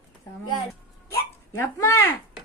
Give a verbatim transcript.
Sama. Yap, Ma.